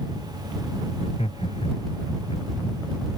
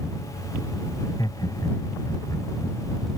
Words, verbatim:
(no speech)